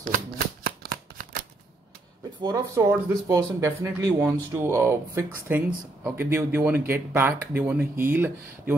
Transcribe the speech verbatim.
So with Four of Swords, this person definitely wants to uh, fix things. Okay, they, they want to get back, they want to heal, they